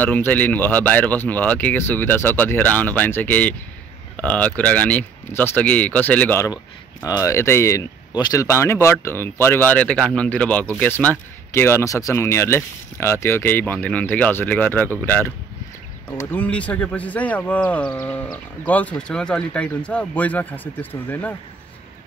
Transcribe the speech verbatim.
Room चाहिँ लिनुभयो, बाहिर बस्नुभयो, के के सुविधा छ, कतिखेर आउन पाइन्छ, केही कुराकानी। जस्तो कि कसैले घर यतै होस्टेल पाउने बट परिवार यतै काठमाडौँतिर भएको केसमा के गर्न सक्छन् उनीहरूले, त्यो केही भनिदिनुहुन्थ्यो कि हजुरले गरिरहेको कुराहरू। अब रुम लिइसकेपछि चाहिँ अब गर्ल्स होस्टेलमा चाहिँ अलिक टाइट हुन्छ, बोइजमा खासै त्यस्तो हुँदैन।